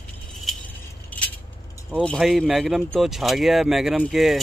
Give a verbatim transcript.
ओ भाई मैग्नम तो छा गया है। मैग्नम के